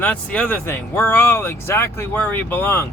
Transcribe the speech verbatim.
That's the other thing. We're all exactly where we belong.